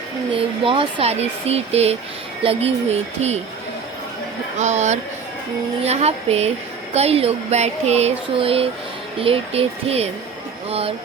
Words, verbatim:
में बहुत सारी सीटें लगी हुई थी और यहाँ पे कई लोग बैठे सोए लेटे थे और